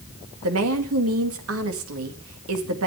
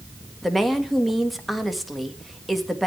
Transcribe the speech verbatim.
The man who means honestly is the best.